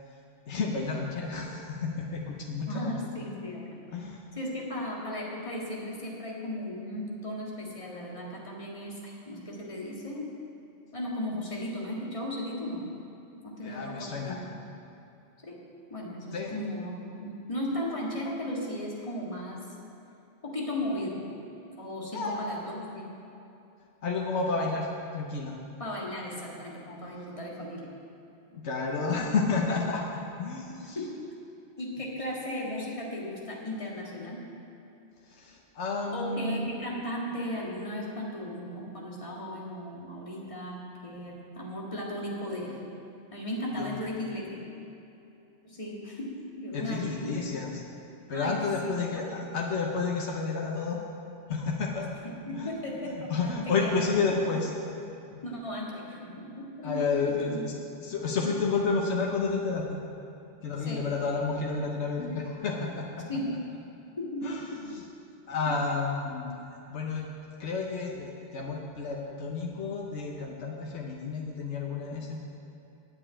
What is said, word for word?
bailar chévere. Escuché mucho. Ah, sí, sí. Sí, es que para, para la época de diciembre siempre hay como un tono especial, la verdad. Acá también es, ¿cómo que se le dice? Bueno, como Joselito, ¿no? ¿Has escuchado Joselito? No, ah, me suena. Sí, bueno, eso sí. Es como, no es tan ranchero, pero sí es como más, un poquito movido. O sí, como para todos. Algo como para bailar, tranquilo. Para bailar, exactamente, como para disfrutar de familia. Claro. ¿Y qué clase de música te gusta internacional? Um, ¿O qué, qué cantante alguna vez cuando, cuando estaba joven o ahorita, qué amor platónico de... A mí me encantaba Enrique Iglesias. Sí. Enrique Iglesias. Pero Ay, antes, después de que, antes después de que se retirara todo. O inclusive después. No, no, antes. Ay, sufriste un golpe emocional cuando te enteraste. Que no tiene sí. Para todas las mujeres de Latinoamérica. Sí. ah, bueno, creo que de amor platónico de cantante femenina que tenía alguna vez